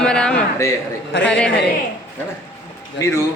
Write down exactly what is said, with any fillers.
రామ హరే హరే హరే హరే మీరు